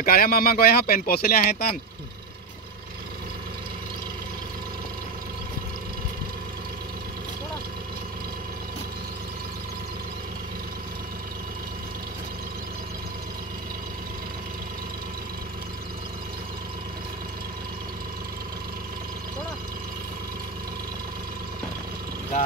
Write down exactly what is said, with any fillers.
Kaya mama ko ya pen posel ya hetan.